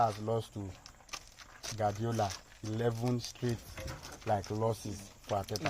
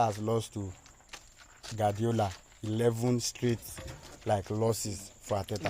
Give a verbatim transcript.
has lost to Guardiola, eleven straight like losses for Arteta.